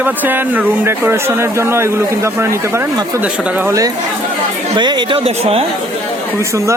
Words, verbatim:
পাচ্ছেন রুম ডেকোরেশনের জন্য এগুলো কিন্তু আপনারা নিতে পারেন মাত্র দেড়শো টাকা হলে। ভাইয়া এটাও দেড়শো, হ্যাঁ খুবই সুন্দর।